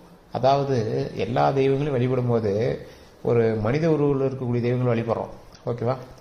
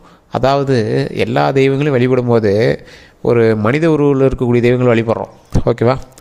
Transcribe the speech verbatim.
அதாவது எல்லா தெய்வங்களையும் வழிபடும் போது ஒரு மனித உருவில் இருக்கக்கூடிய தெய்வங்களை வழிபடுறோம். ஓகேவா?